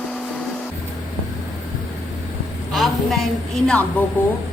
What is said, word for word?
अब मैं इन आंबों को